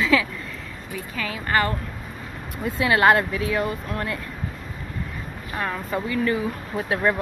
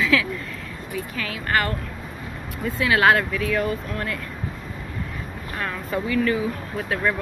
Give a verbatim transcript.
We came out. We've seen a lot of videos on it. Um, so we knew what the river